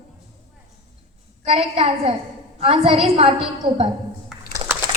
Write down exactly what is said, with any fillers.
Correct answer. Answer is Martin Cooper.